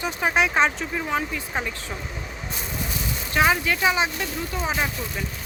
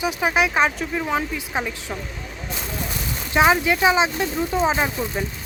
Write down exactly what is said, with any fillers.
পঞ্চাশ টাকায় কারচুপির ওয়ান পিস কালেকশন। যার যেটা লাগবে দ্রুত অর্ডার করবেন।